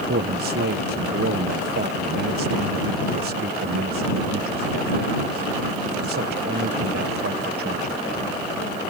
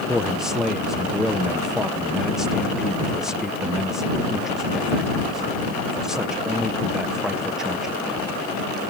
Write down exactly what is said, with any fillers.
Portland slaves and guerrilla men fought in the mad stampede to escape the menace of the Egyptian attackers. Such only could that frightful trench.